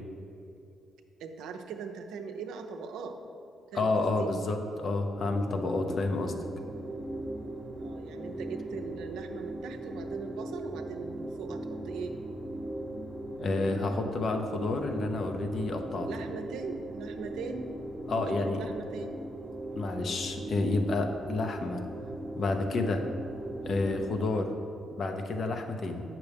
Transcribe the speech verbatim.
انت عارف كده انت هتعمل ايه بقى؟ طبقات. فاهم اه اه قصدي؟ بالظبط، اه هعمل طبقات، فاهم قصدك. اه يعني انت جبت اللحمه من تحت وبعدين البصل وبعدين من فوق هتحط ايه؟ أه هحط بقى الخضار اللي انا اوريدي قطعته. لحمه تاني، لحمه تاني. اه طبقات يعني لحمه تاني. معلش، آه، يبقى لحمة، بعد كده آه خضار، بعد كده لحمة تاني.